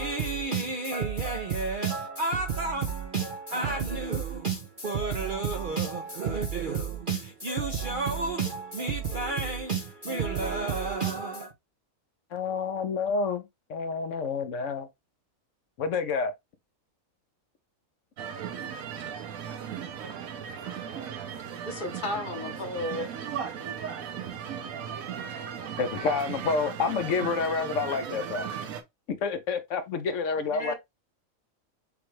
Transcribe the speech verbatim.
Yeah, yeah. I thought I knew what love could do. You showed me things, real love. I know, I know now. What they got? There's some time on the pole. There's some time on the pole. I'm gonna give her that record. I like that song. I'm gonna give her that record. I like.